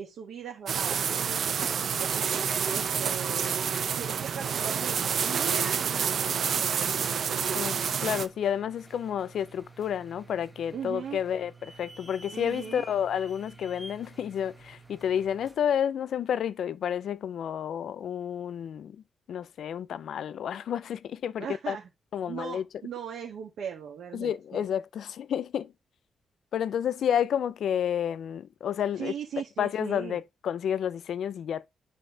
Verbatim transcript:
subidas, bajadas. Claro, sí, además es como si estructura, ¿no? Para que todo uh-huh. quede perfecto, porque sí he visto algunos que venden y, se, y te dicen, esto es, no sé, un perrito, y parece como un, no sé, un tamal o algo así, porque está como no, mal hecho. No es un perro, ¿verdad? Sí, exacto, sí. Pero entonces sí hay como que, o sea, sí, sí, espacios sí, sí. donde consigues los diseños y ya